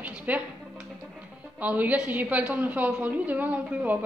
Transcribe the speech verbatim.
J'espère. Alors les gars, si j'ai pas le temps de le faire aujourd'hui, demain non plus.